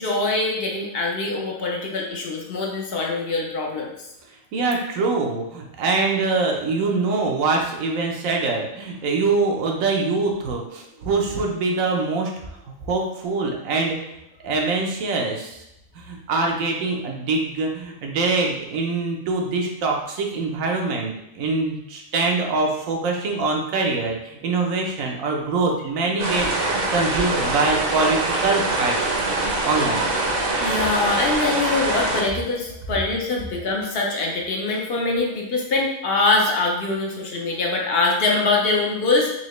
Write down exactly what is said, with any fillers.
joy getting angry over political issues more than solving real problems. Yeah, true. And uh, you know what's even sadder? You, the youth, who should be the most hopeful and ambitious, are getting dig, dragged into this toxic environment instead of focusing on career, innovation, or growth. Many get consumed by political threats online. Yeah, and then you know what? Politics, politics have become such entertainment for many. People spend hours arguing on social media, but ask them about their own goals.